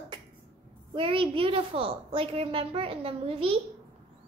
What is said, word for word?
Very beautiful. Like, remember in the movie?